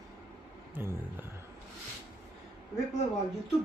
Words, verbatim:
Не знаю. Випливав. Ютуб